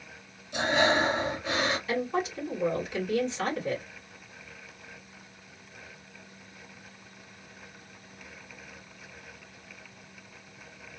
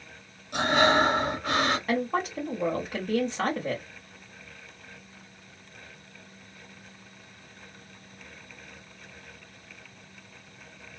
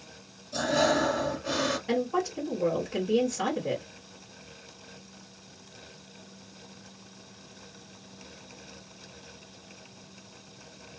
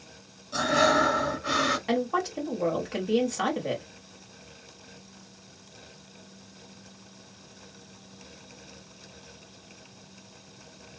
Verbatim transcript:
And what in the world can be inside of it?